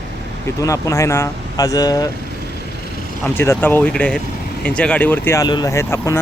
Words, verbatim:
इथून आपण आहे ना आज आमचे दत्ताभाऊ इकडे आहेत, यांच्या गाडीवरती आलेलो आहेत आपण.